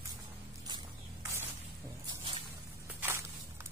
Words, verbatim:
(no speech)